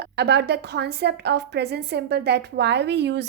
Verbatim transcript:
about the concept of present simple, that why we use